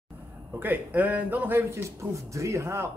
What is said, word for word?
Oké, okay, en dan nog eventjes proef drie H